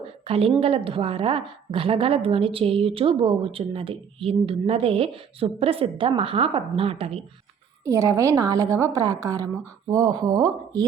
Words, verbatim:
కలింగల ద్వారా గలగల ధ్వని చేయుచూ బోవుచున్నది. ఇందున్నదే సుప్రసిద్ధ మహాపద్మాటవి. ఇరవై నాలుగవ ప్రాకారము. ఓహో, ఈ